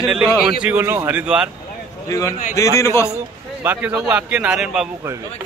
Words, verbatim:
पहुंची गलु हरिद्वार दुई दिन बस बाकी सब आके नारायण बाबू कहबे।